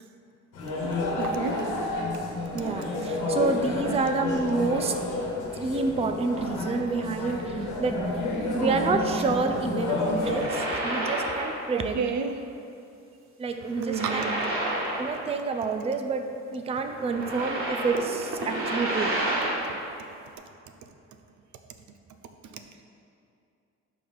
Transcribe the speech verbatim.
Yeah. So these are the most three important reasons behind that we are not sure even on this. We just can't predict. Okay. Like we just can you know think about this, but we can't confirm if it's actually true.